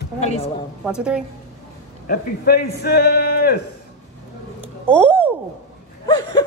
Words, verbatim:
Jalisco. One, two, three. Happy faces! Oh!